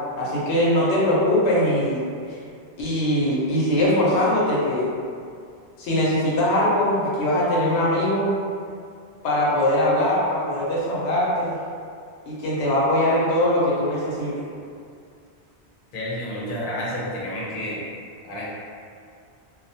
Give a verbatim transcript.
Así que no te preocupes y, y, y sigue esforzándote, que si necesitas algo, aquí vas a tener un amigo para poder hablar, para poder desahogarte y quien te va a apoyar en todo lo que tú necesites. Sergio, muchas gracias. Créeme que ahora